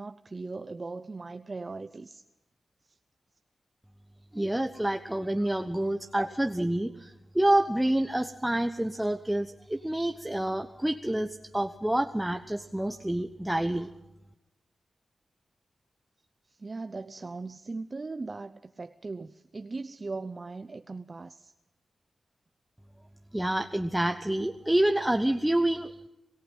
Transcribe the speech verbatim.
Not clear about my priorities. Yes, like uh, when your goals are fuzzy, your brain uh, spins in circles. It makes a quick list of what matters mostly daily. Yeah, that sounds simple but effective. It gives your mind a compass. Yeah, exactly. Even uh, reviewing